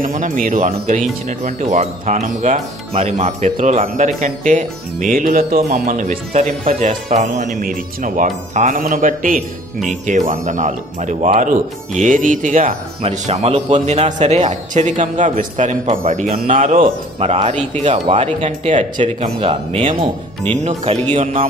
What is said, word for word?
మీరు అనుగ్రహించినటువంటి వాగ్దానముగా మరి మా పితరులందరికంటే మేలులతో మమ్మల్ని విస్తరింపజేస్తాను అని మీరు ఇచ్చిన వాగ్దానమును బట్టి మీకే వందనాలు. మరి వారు ఏ రీతిగా మరి శ్రమలు పొందినా సరే అత్యధికంగా విస్తరింపబడి ఉన్నారో మరి ఆ రీతిగా వారికంటే అత్యధికంగా మేము నిన్ను కలిగి ఉన్నాము